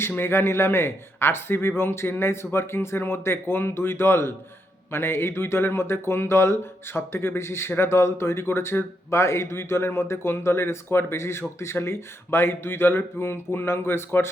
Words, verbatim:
mega নিলামে RCB এবং Chennai super কিংসের মধ্যে কোন দুই দল মানে এই দুই দলের মধ্যে কোন দল সব থেকে বেশি সেরা দল তৈরি করেছে, বা এই দুই দলের মধ্যে কোন দলের স্কোয়াড বেশি শক্তিশালী, বা এই দুই দলের পূর্ণাঙ্গ স্কোয়াড